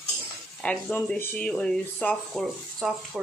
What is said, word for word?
একদম বেশি ওই সফট সফট